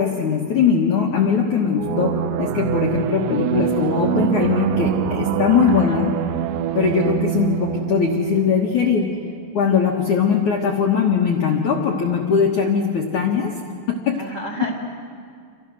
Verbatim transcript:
en streaming, ¿no? A mí lo que me gustó es que, por ejemplo, películas como Oppenheimer, que está muy buena, pero yo creo que es un poquito difícil de digerir. Cuando la pusieron en plataforma, a mí me encantó porque me pude echar mis pestañas. Ajá.